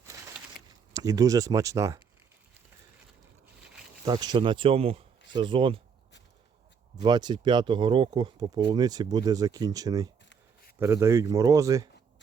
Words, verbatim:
і дуже смачна. Так що на цьому сезон двадцять п'ятого року по полуниці буде закінчений. Передають морози,